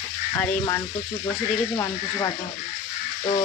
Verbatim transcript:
আর এই মানকচু বসে রেখেছি, মানকচু কাটা হবে। তো